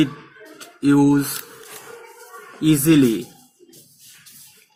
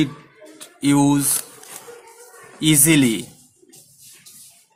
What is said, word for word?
It use easily.